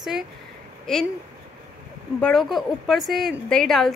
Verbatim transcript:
से इन बड़ों को ऊपर से दही डाल